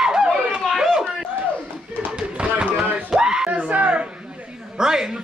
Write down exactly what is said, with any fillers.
Go to the live stream. Good night, guys. Yes, sir. All right.